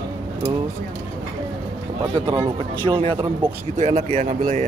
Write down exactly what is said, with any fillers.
Terus tempatnya terlalu kecil nih, aturan box gitu enak ya ngambilnya ya.